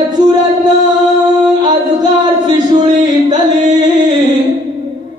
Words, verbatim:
सूरज ना अज़गार फिशुड़ी तली